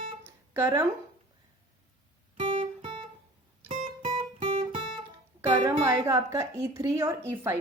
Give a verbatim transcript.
करम करम आएगा आपका ई थ्री और ई फाइव।